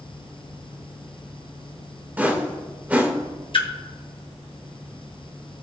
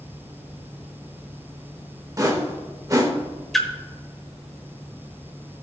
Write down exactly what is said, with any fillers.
(no speech)